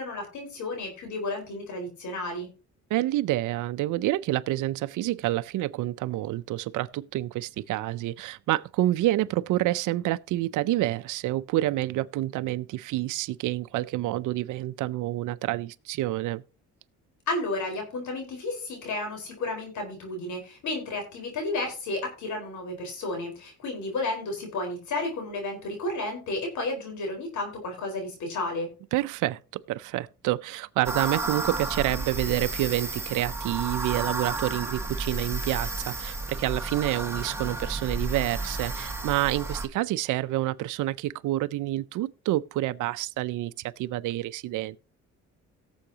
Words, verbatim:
l'attenzione più dei volantini tradizionali. Bell'idea, devo dire che la presenza fisica alla fine conta molto, soprattutto in questi casi, ma conviene proporre sempre attività diverse oppure è meglio appuntamenti fissi che in qualche modo diventano una tradizione? Allora, gli appuntamenti fissi creano sicuramente abitudine, mentre attività diverse attirano nuove persone. Quindi, volendo, si può iniziare con un evento ricorrente e poi aggiungere ogni tanto qualcosa di speciale. Perfetto, perfetto. Guarda, a me comunque piacerebbe vedere più eventi creativi e laboratori di cucina in piazza, perché alla fine uniscono persone diverse, ma in questi casi serve una persona che coordini il tutto oppure basta l'iniziativa dei residenti?